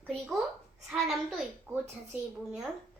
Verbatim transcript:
그리고 사람도 있고 자세히 보면